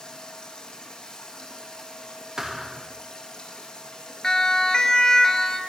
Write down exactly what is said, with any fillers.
(no speech)